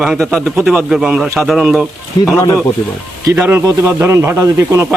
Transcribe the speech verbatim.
ভাঙতে তাদের প্রতিবাদ করবো আমরা সাধারণ লোক। কি ধরনের প্রতিবাদ? কি ধরনের প্রতিবাদ? ধরুন ভাটা যদি কোনো